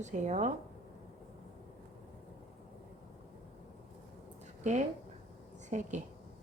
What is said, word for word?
주세요. 두 개, 세 개.